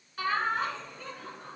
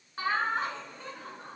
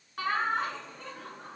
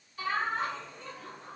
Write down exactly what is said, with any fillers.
(no speech)